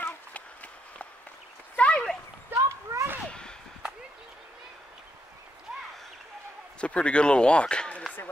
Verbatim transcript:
Cyrus, stop running! It's a pretty good little walk.